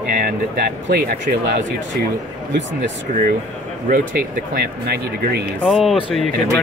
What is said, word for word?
And that plate actually allows you to loosen this screw, rotate the clamp ninety degrees. Oh, so you can run